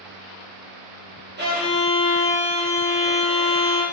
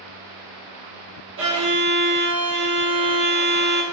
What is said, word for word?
(no speech)